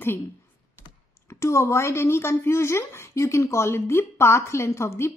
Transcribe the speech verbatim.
thing. To avoid any confusion, you can call it the path length of the